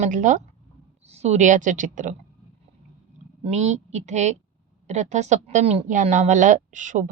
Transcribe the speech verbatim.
मधलं सूर्याचं चित्र. मी इथे रथसप्तमी या नावाला शोभा